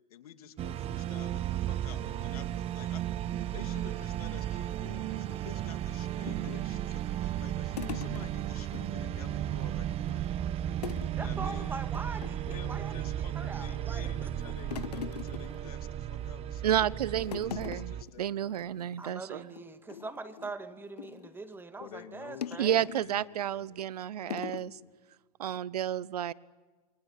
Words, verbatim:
and we just gonna freestyle it the fuck out. Like I feel like I, they should have just let us keep going. These niggas got the screaming and shit. Like somebody get the screaming and yelling already. That's all I watch. Why don't just keep her out? Like until they until they pass the fuck out. No, cause they knew her. They knew her in there. That's I know they did. Cause somebody started muting me individually, and I was like, "That's crazy." Yeah, cause after I was getting on her ass, um, they was like.